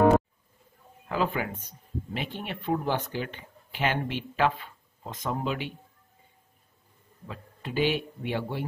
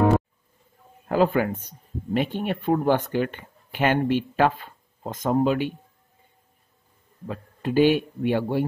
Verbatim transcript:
Hello friends, making a fruit basket can be tough for somebody, but today we are going